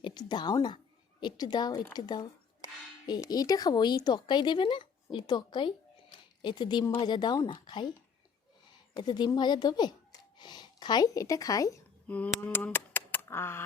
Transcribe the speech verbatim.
একটু দাও না, একটু দাও, একটু দাও। এইটা খাবো, এই তক্কাই দেবে না? এই তক্কাই, এতে ডিম ভাজা দাও না, খাই। এতে ডিম ভাজা দেবে, খাই, এটা খাই।